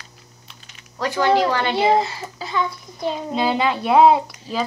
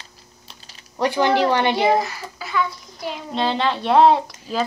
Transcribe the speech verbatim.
Which one do you want to do? Have to do. No, not yet. You have